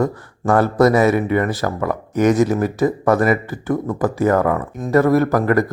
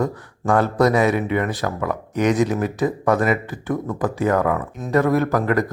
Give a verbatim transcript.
നാൽപ്പതിനായിരം രൂപയാണ് ശമ്പളം. ഏജ് ലിമിറ്റ് പതിനെട്ട് ടു മുപ്പത്തി ആറാണ്. ഇൻ്റർവ്യൂവിൽ പങ്കെടുക്കുക